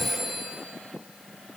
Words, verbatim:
(no speech)